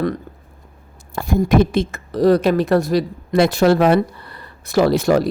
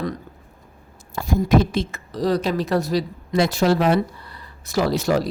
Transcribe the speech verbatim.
synthetic uh, chemicals with natural one slowly slowly.